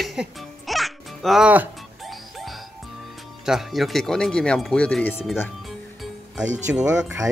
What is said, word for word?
아, 자 이렇게 꺼낸 김에 한번 보여드리겠습니다. 아, 이 친구가 갈